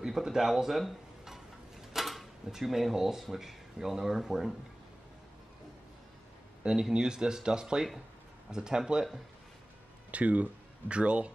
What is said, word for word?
You put the dowels in, the two main holes, which we all know are important. And then you can use this dust plate as a template to drill